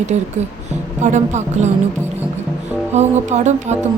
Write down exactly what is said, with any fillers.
இருக்கு படம் பார்க்கலான்னு போகிறாங்க. அவங்க படம் பார்த்து